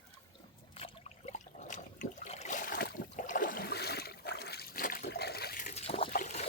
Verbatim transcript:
(no speech)